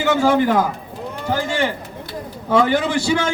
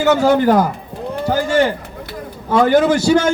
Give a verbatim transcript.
감사합니다. 자, 이제 아, 여러분 심화